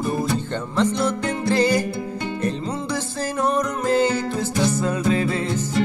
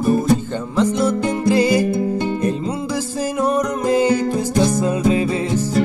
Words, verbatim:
poco y jamás lo tendré. El mundo es enorme y tú estás al revés.